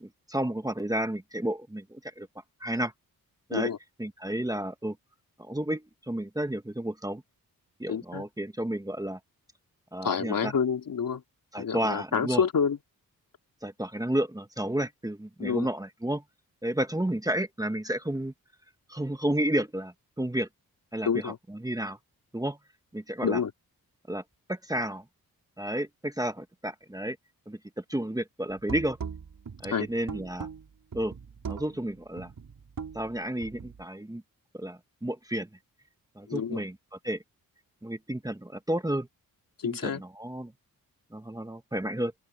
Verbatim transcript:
sau một cái khoảng thời gian mình chạy bộ, mình cũng chạy được khoảng hai năm. Đúng Đấy, rồi. mình thấy là, ừ, nó cũng giúp ích cho mình rất là nhiều thứ trong cuộc sống, kiểu, Chính xác. nó khiến cho mình, gọi là, ờ, Thoải như nào mái ta? hơn chứ, đúng không? Giải Kiểu là, tỏa sáng đúng rồi. suốt hơn. Giải tỏa cái năng lượng nó xấu này, từ ngày Đúng hôm rồi. nọ này, đúng không? Đấy, và trong lúc mình chạy ấy, là mình sẽ không không không nghĩ được là công việc hay là Đúng việc rồi. học nó như nào, đúng không? Mình sẽ, gọi Đúng là, rồi. gọi là, tách xa nó, đấy, tách xa ra khỏi thực tại, đấy, và mình chỉ tập trung vào cái việc, gọi là, về đích thôi. Đấy, thế Hay. nên là, ừ, nó giúp cho mình, gọi là, xao nhãng đi những cái, gọi là, muộn phiền này, và giúp Đúng rồi. mình có thể một cái tinh thần, gọi là, tốt hơn, Chính tinh thần xác. nó nó nó nó khỏe mạnh hơn.